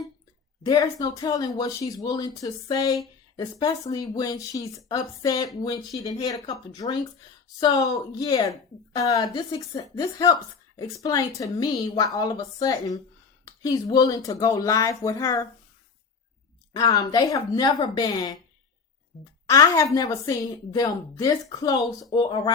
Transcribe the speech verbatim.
there's no telling what she's willing to say, especially when she's upset, when she done had a couple drinks. So yeah, uh, this ex this helps explain to me why all of a sudden he's willing to go live with her. Um, they have never been, I have never seen them this close or around.